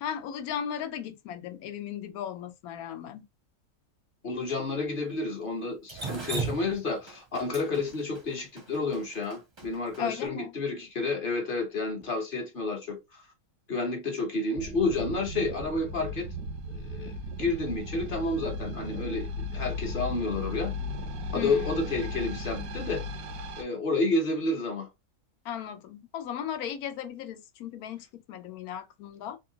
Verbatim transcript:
Ha, Ulucanlara da gitmedim evimin dibi olmasına rağmen. Ulucanlara gidebiliriz. Onda sıkıntı yaşamayız da Ankara Kalesi'nde çok değişik tipler oluyormuş ya. Benim arkadaşlarım gitti bir iki kere. Evet evet, yani tavsiye etmiyorlar çok. Güvenlik de çok iyi değilmiş. Ulucanlar şey, arabayı park et, girdin mi içeri tamam zaten. Hani öyle herkesi almıyorlar oraya. O da, o da tehlikeli bir semtte de e, orayı gezebiliriz ama. Anladım. O zaman orayı gezebiliriz. Çünkü ben hiç gitmedim, yine aklımda.